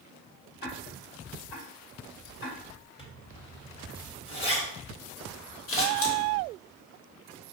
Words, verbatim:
(no speech)